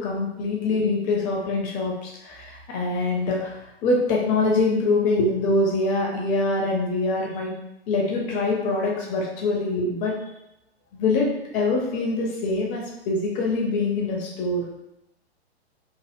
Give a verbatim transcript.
completely replace offline shops. And uh, with technology improving, those A R, A R and V R might let you try products virtually, but will it ever feel the same as physically being in a store?